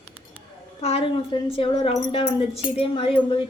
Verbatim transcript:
பாருங்கள் ஃப்ரெண்ட்ஸ் எவ்வளோ ரவுண்டாக வந்துடுச்சு. இதே மாதிரி உங்கள் வீட்டில்